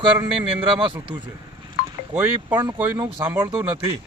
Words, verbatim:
ઉપકરણની નિંદ્રામાં સૂતું છે, કોઈ પણ કોઈનું સાંભળતું નથી।